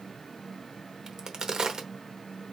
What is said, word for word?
(no speech)